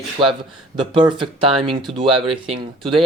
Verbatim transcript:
to have the perfect timing to do everything. Today